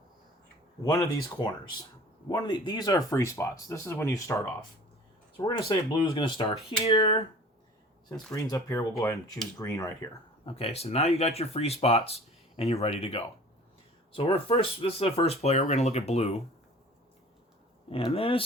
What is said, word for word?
one of these corners. One of the, these are free spots. This is when you start off. So we're going to say blue is going to start here. Since green's up here, we'll go ahead and choose green right here. Okay, so now you got your free spots and you're ready to go. So we're first, this is the first player. We're going to look at blue. And this